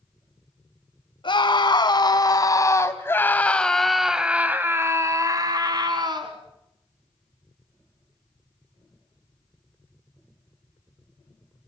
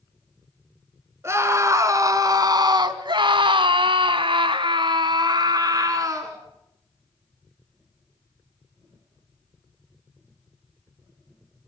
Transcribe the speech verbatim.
Oh, God!